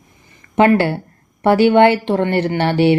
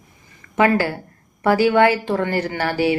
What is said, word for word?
പണ്ട് പതിവായി തുറന്നിരുന്ന ദേവി